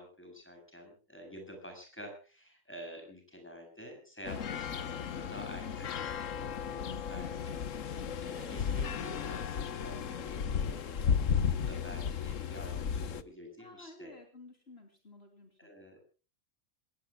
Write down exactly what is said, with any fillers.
Avrupa yolu düşerken, eee, ya da başka, eee, ülkelerde seyahat etmek aslında daha erken belki, eee, eşleyebilirdi aslında. Bu da belki yardımcı olabilirdi. Ya, İşte evet, bunu düşünmemiştim, olabilirmiş, evet. Eee